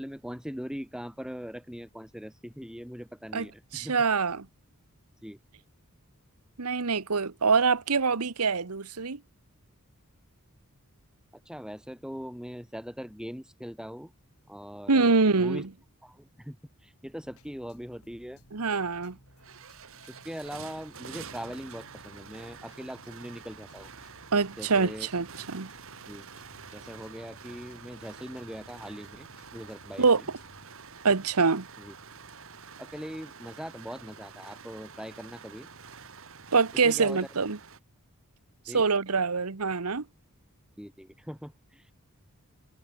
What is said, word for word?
में कौन सी डोरी कहाँ पर रखनी है, कौन सी रस्सी, ये मुझे पता नहीं है। अच्छा। जी। नहीं नहीं, कोई और आपकी हॉबी क्या है दूसरी? अच्छा, वैसे तो मैं ज्यादातर गेम्स खेलता हूँ और मूवीज। हम्म। ये तो सबकी हॉबी होती है। हाँ। उसके अलावा मुझे ट्रैवलिंग बहुत पसंद है, मैं अकेला घूमने निकल जाता हूँ। अच्छा जैसे अच्छा अच्छा। जी, जैसे हो गया कि मैं जैसलमेर गया था हाल ही में दो हज़ार बाईस ओ। में। अच्छा। जी, अकेले ही मज़ा आता, बहुत मज़ा आता है, आप ट्राई करना कभी। पक्के उसमें क्या से होता है कि मतलब जी सोलो ट्रैवल, हाँ ना? जी जी